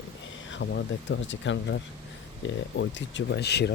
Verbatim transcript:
আমরা দেখতে পাচ্ছি এখানকার যে ঐতিহ্যবাহী শিরা